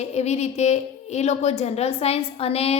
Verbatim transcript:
એવી રીતે એ લોકો જનરલ સાયન્સ અને